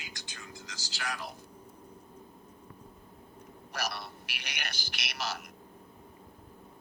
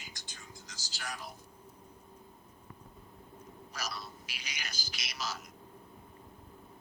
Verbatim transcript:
to tune to this channel. Well, B A S game on.